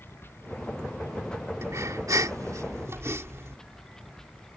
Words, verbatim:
(no speech)